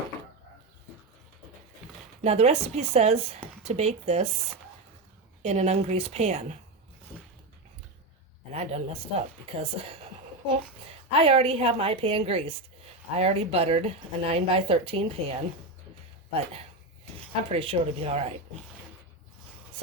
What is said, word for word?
Now the recipe says to bake this in an ungreased pan. And I done messed up because I already have my pan greased. I already buttered a nine by thirteen pan, but I'm pretty sure it'll be all right.